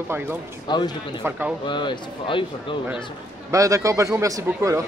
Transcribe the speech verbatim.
Par exemple, tu connais, ah oui, je le connais. Falcao. Ouais, ouais, c'est ah oui, Falcao, ouais. Bien sûr. Bah d'accord, bah je vous remercie beaucoup alors.